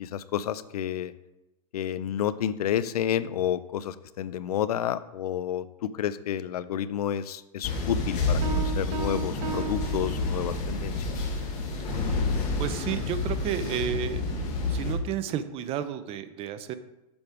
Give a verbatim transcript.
quizás cosas que que no te interesen o cosas que estén de moda, o tú crees que el algoritmo es es útil para conocer nuevos productos, nuevas tendencias? Pues sí, yo creo que, eh, si no tienes el cuidado de de hacer